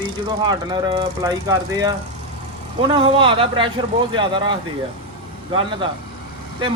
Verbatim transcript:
ਜਦੋਂ ਹਾਰਡਨਰ ਅਪਲਾਈ ਕਰਦੇ ਆ ਉਹਨਾਂ ਹਵਾ ਦਾ ਪ੍ਰੈਸ਼ਰ ਬਹੁਤ ਜ਼ਿਆਦਾ ਰੱਖਦੇ ਆ ਗਨ ਦਾ